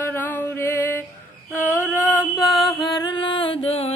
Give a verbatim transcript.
रे और बाहर लो दो